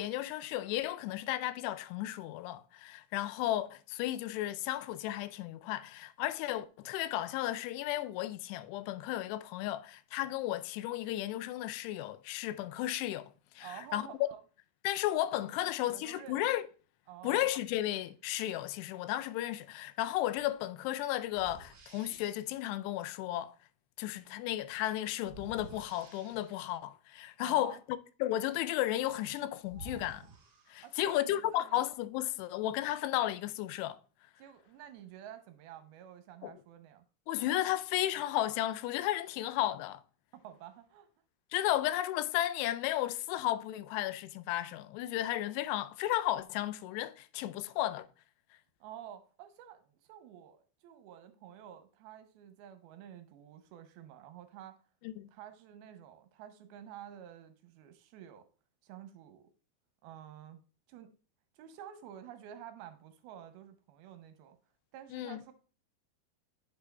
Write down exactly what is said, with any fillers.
研究生室友，也有可能是大家比较成熟了，然后所以就是相处其实还挺愉快。而且特别搞笑的是，因为我以前我本科有一个朋友，他跟我其中一个研究生的室友是本科室友，然后哦，我，但是我本科的时候你们其实不认都认识。不认识哦，这位室友，其实我当时不认识。然后我这个本科生的这个同学就经常跟我说，就是他那个他的那个室友多么的不好，多么的不好。然后哦，我就对这个人有很深的恐惧感。啊，结果就这么好死不死，我跟他分到了一个宿舍。结果那你觉得他怎么样？没有像他说的那样，我觉得他非常好相处，我觉得他人挺好的。好吧？真的，我跟他住了三年，没有丝毫不愉快的事情发生，我就觉得他人非常非常好相处，人挺不错的。哦，哦，像像我就我的朋友，他是在国内读硕士嘛，然后他嗯，他是那种他是跟他的就是室友相处，嗯，就就是相处，他觉得还蛮不错的，都是朋友那种。但是他嗯，说